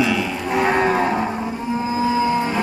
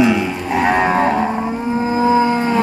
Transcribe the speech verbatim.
(no speech)